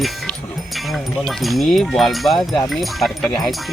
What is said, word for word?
তুমি বলবা যে আমি সরকারি হাই স্কুল